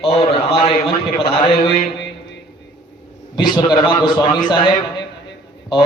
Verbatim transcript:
और हमारे मंच पे पधारे हुए विश्वकर्मा गोस्वामी साहेब